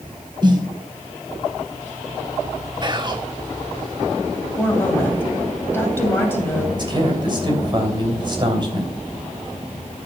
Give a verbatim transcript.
More about that. Doctor Martineau. It's care of the stupefying human astonishment.